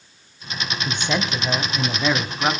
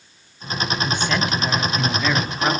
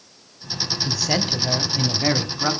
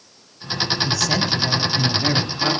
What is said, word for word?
in Sentinel in a very practical